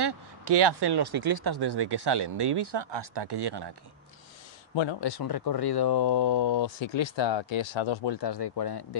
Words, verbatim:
¿Qué hacen los ciclistas desde que salen de Ibiza hasta que llegan aquí? Bueno, es un recorrido ciclista que es a dos vueltas de,